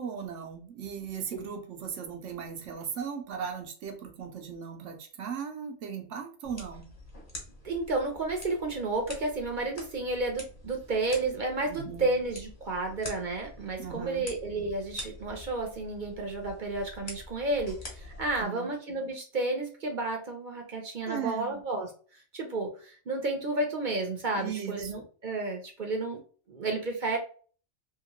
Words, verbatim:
Ou não? E esse grupo vocês não têm mais relação? Pararam de ter por conta de não praticar? Teve impacto ou não? Então, no começo ele continuou, porque assim, meu marido sim, ele é do, do tênis, é mais do Uhum. tênis de quadra, né? Mas como ele, Aham. ele, a gente não achou assim ninguém pra jogar periodicamente com ele, ah, vamos Sim. aqui no beach tênis, porque bata uma raquetinha na bola, É. eu gosto. Tipo, não tem tu, vai tu mesmo, sabe? Tipo, ele Isso. não, é, tipo, ele não, ele prefere